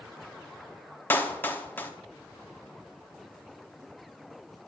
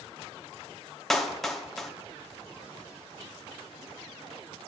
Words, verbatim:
(no speech)